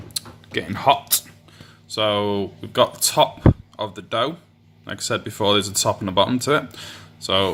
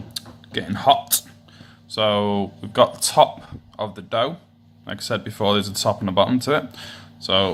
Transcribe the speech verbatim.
getting hot. So we've got the top of the dough. Like I said before, there's a top and a bottom to it. So